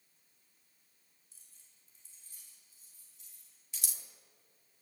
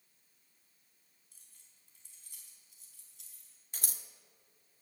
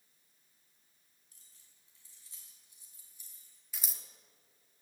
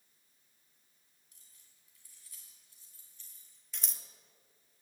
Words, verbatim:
(no speech)